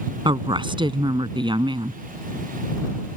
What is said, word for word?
Arrested, murmured the young man.